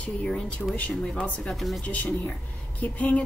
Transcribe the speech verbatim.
to your intuition. We've also got the Magician here. Keep paying